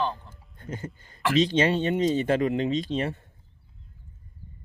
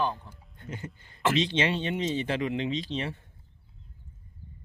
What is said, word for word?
วิกยังยันมีอีตาดุนหนึ่งวิกยัง